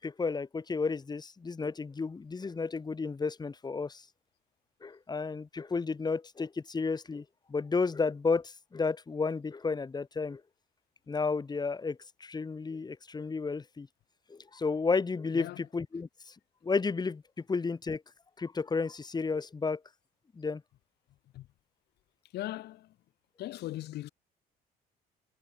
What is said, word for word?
people are like, okay, what is this? This is not a good, this is not a good investment for us, and people did not take it seriously. But those that bought that one Bitcoin at that time, now they are extremely, extremely wealthy. So why do you believe Yeah. people? Didn't, why do you believe people didn't take cryptocurrency serious back then? Yeah. Thanks for this great